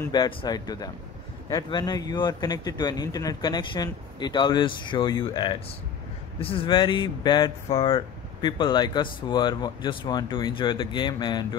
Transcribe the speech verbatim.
bad side to them, that when you are connected to an internet connection, it always show you ads. This is very bad for people like us who are just want to enjoy the game and